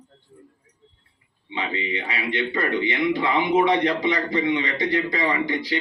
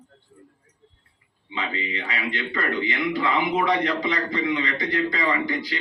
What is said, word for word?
మరి ఆయన చెప్పాడు, ఎన్ రామ్ కూడా చెప్పలేకపోయినా నువ్వు ఎట్ట చెప్పావు అంటే